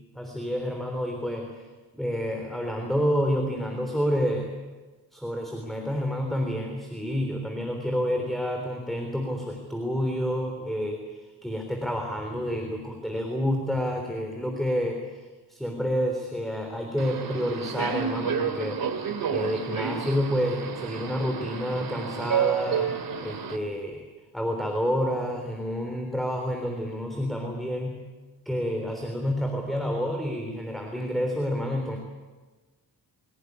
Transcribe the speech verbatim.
Así es, hermano, y pues eh, hablando y opinando sobre, sobre sus metas, hermano, también, sí, yo también lo quiero ver ya contento con su estudio, eh, que ya esté trabajando de lo que a usted le gusta, que es lo que siempre se, hay que priorizar, hermano, porque eh, de nada sirve pues seguir una rutina cansada, este, agotadora, en un trabajo en donde no nos sintamos bien que haciendo nuestra propia labor y generando ingresos, hermano. Entonces,